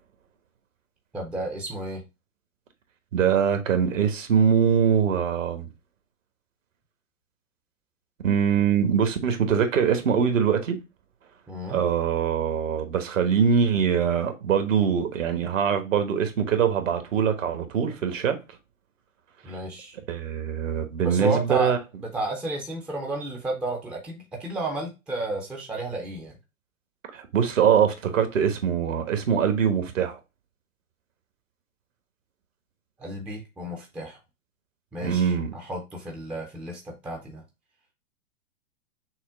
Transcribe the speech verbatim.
طب ده اسمه ايه؟ ده كان اسمه آه، مم، بص مش متذكر اسمه قوي دلوقتي. مم. آه بس خليني آه برضو يعني هعرف برضو اسمه كده وهبعتهولك على طول في الشات. ماشي. آه بس هو بالنسبة. بتاع بتاع آسر ياسين في رمضان اللي فات ده على طول، اكيد اكيد لو عملت آه، سيرش عليه هلاقيه يعني. بص اه آه، افتكرت اسمه اسمه قلبي ومفتاحه. قلبي ومفتاح. ماشي، امم. احطه في ال في الليستة بتاعتي ده.